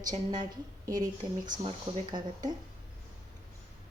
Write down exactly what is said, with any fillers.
ಚೆನ್ನಾಗಿ ಈ ರೀತಿ ಮಿಕ್ಸ್ ಮಾಡ್ಕೋಬೇಕಾಗತ್ತೆ.